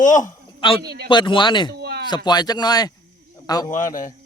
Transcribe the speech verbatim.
โอ้เอาเปิดหัวนี่สปอยจักหน่อยเอาหัวไหน